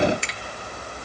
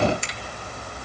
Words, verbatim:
(no speech)